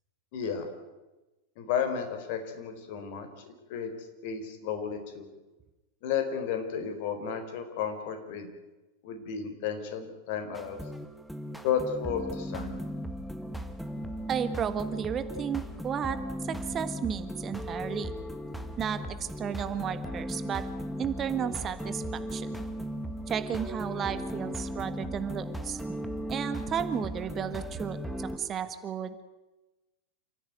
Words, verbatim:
Yeah, environment affects mood so much, it creates space slowly too. Letting them to evolve natural comfort with would be intention, time allows. Thoughtful design. I probably rethink what success means entirely. Not external markers, but internal satisfaction. Checking how life feels rather than looks. And time would reveal the truth. Success would